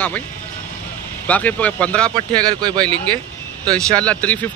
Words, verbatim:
भाई। बाकी पूरे पंद्रह पट्टे अगर कोई भाई लेंगे तो इंशाल्लाह थ्री फिफ्टी